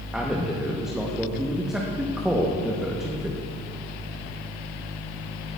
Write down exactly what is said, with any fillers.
Avondale is not what you would exactly call a diverting village.